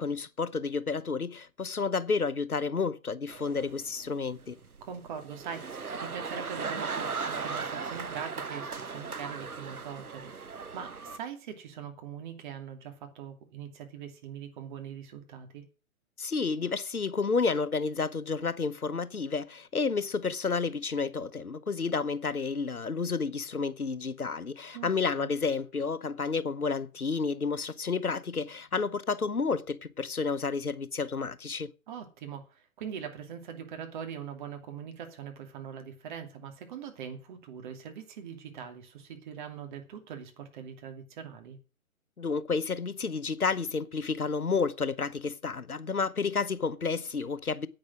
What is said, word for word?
Con il supporto degli operatori possono davvero aiutare molto a diffondere questi strumenti. Concordo, sai, mi piacerebbe vedere soprattutto dimostrazioni pratiche e istruzioni chiare di coinvolgere. Ma sai se ci sono comuni che hanno già fatto iniziative simili con buoni risultati? Sì, diversi comuni hanno organizzato giornate informative e messo personale vicino ai totem, così da aumentare il- l'uso degli strumenti digitali. A Mm. Milano, ad esempio, campagne con volantini e dimostrazioni pratiche hanno portato molte più persone a usare i servizi automatici. Ottimo, quindi la presenza di operatori e una buona comunicazione poi fanno la differenza, ma secondo te in futuro i servizi digitali sostituiranno del tutto gli sportelli tradizionali? Dunque, i servizi digitali semplificano molto le pratiche standard, ma per i casi complessi o chi ha